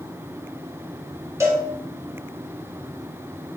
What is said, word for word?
(no speech)